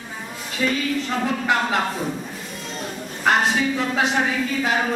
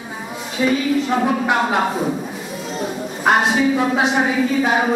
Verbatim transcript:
সেই সফলতা লাভ করব। আর সেই প্রত্যাশা রেখে তার